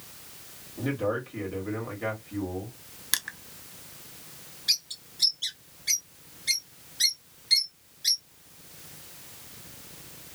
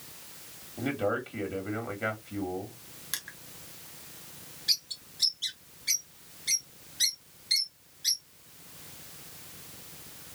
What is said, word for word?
In the dark, he had evidently got fuel.